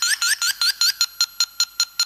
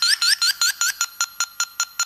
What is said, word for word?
(no speech)